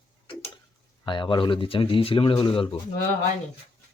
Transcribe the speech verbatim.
আয় আবার হলুদ দিচ্ছি, আমি দিয়েছিলাম রে হলুদ অল্প। হয়নি।